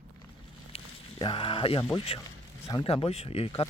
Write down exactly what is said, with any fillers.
야, 이 안 보십시오. 상태 안 보십시오. 여기 가,